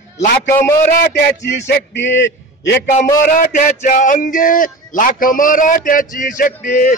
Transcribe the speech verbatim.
लाख मराठ्याची शक्ती एका मराठ्याच्या अंगी, लाख मराठ्याची शक्ती